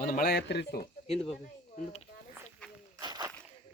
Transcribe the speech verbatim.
ಒಂದು ಮಳೆ ಎತ್ತರ ಇತ್ತು ಹಿಂದೆ ಬಾಬು